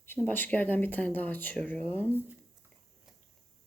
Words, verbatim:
Şimdi başka yerden bir tane daha açıyorum.